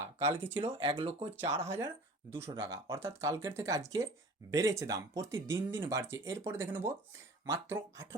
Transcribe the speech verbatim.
কালকে ছিল এক লক্ষ চার হাজার দুশো টাকা, অর্থাৎ কালকের থেকে আজকে বেড়েছে দাম, প্রতি দিন দিন বাড়ছে। এরপরে দেখে নেব মাত্র আঠারো